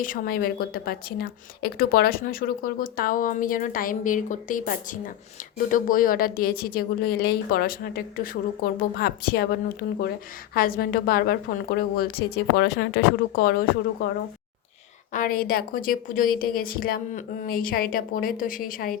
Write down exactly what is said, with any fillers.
সময় বের করতে পারছি না, একটু পড়াশোনা শুরু করব তাও আমি যেন টাইম বের করতেই পারছি না। দুটো বই অর্ডার দিয়েছি, যেগুলো এলেই পড়াশোনাটা একটু শুরু করব ভাবছি আবার নতুন করে। হাজব্যান্ডও বারবার ফোন করে বলছে যে পড়াশোনাটা শুরু করো শুরু করো। আর এই দেখো যে পুজো দিতে গেছিলাম এই শাড়িটা পরে, তো সেই শাড়িটা